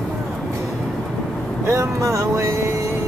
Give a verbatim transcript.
In my way.